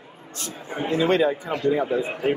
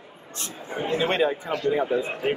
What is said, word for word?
In a way, they're kind of building up the